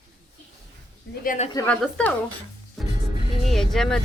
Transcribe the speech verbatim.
Livia nakrywa do stołu. I jedziemy